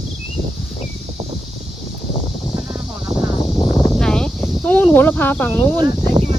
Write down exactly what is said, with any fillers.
นู่นโหระพาฝั่งนู้น